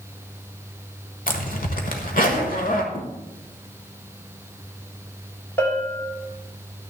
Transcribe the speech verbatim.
(no speech)